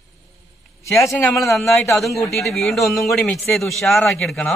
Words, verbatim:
ശേഷം നമ്മൾ നന്നായിട്ട് അതും കൂട്ടിയിട്ട് വീണ്ടും ഒന്നും കൂടി മിക്സ് ചെയ്ത് ഉഷാറാക്കി എടുക്കണം.